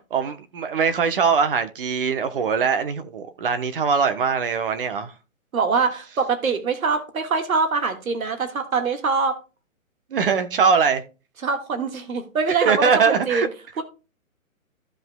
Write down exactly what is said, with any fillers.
อ๋อไม่ไม่ค่อยชอบอาหารจีนโอ้โฮและอันนี้โอ้โฮร้านนี้ทำอร่อยมากเลยประมาณนี้เหรอบอกว่าปกติไม่ชอบไม่ค่อยชอบอาหารจีนนะแต่ชอบตอนนี้ชอบชอบอะไร ชอบคนจีนเฮ้ยไม่ได้ค่ะพูดกับคนจีนพูด